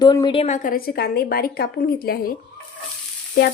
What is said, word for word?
दोन मीडियम आकाराचे कांदे बारीक कापून घेतले आहे.